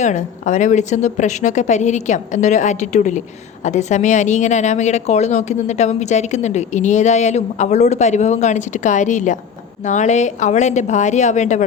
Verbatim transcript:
ാണ് അവനെ വിളിച്ചൊന്ന് പ്രശ്നമൊക്കെ പരിഹരിക്കാം എന്നൊരു ആറ്റിറ്റ്യൂഡിൽ. അതേസമയം അനി ഇങ്ങനെ അനാമികയുടെ കോള് നോക്കി നിന്നിട്ട് അവൻ വിചാരിക്കുന്നുണ്ട്, ഇനി ഏതായാലും അവളോട് പരിഭവം കാണിച്ചിട്ട് കാര്യമില്ല. നാളെ അവൾ എൻ്റെ ഭാര്യ ആവേണ്ടവൾ.